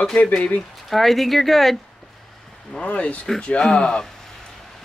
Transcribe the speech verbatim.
Okay, baby. I think you're good. Nice, good job.